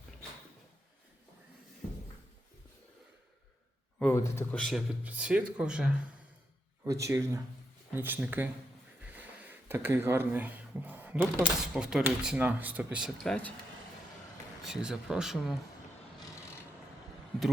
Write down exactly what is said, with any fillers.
Виводи також є під підсвітку вже вечірню, нічники. Такий гарний дуплекс. Повторюю, ціна сто п'ятдесят п'ять. Всіх запрошуємо.